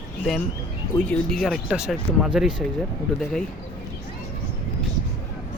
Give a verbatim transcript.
দেন ওই যে ওইদিকে আরেকটা আছে একটু মাঝারি সাইজের, ওটা দেখাই।